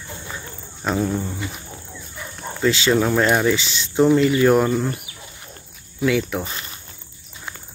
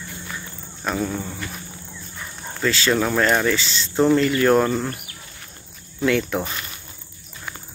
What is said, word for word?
Ang presyo ng may-ari is two million nito.